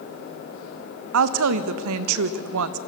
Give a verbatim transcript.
I'll tell you the plain truth at once.